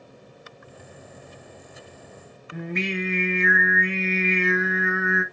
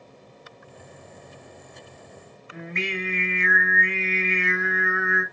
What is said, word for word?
Beer.